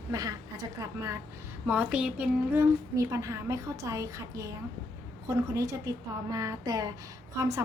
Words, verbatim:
นะคะอาจจะกลับมาหมอตีเป็นเรื่องมีปัญหาไม่เข้าใจขัดแย้งคนคนนี้จะติดต่อมาแต่ความสัม